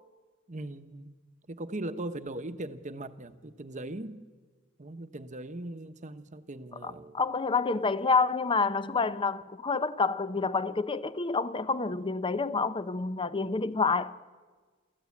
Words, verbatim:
Ừ. Thế có khi là tôi phải đổi tiền tiền mặt nhỉ, cái tiền giấy, đúng không? Cái tiền giấy sang sang tiền ờ, Ông có thể mang tiền giấy theo, nhưng mà nói chung là nó cũng hơi bất cập, bởi vì là có những cái tiện ích ý, ông sẽ không thể dùng tiền giấy được mà ông phải dùng à, tiền trên điện thoại.